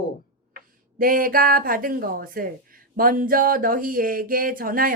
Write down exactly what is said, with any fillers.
내가 받은 것을 먼저 너희에게 전하였다.